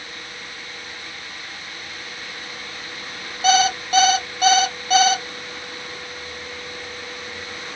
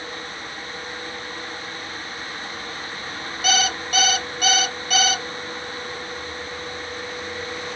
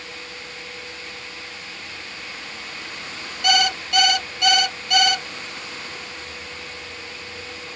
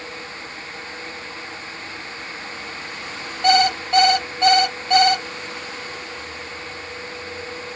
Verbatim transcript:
(no speech)